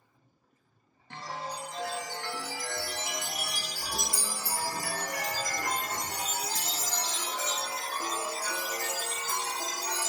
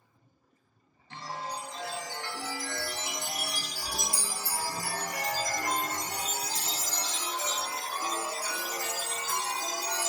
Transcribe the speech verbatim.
(no speech)